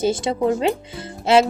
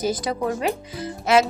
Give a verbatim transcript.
চেষ্টা করবেন। এক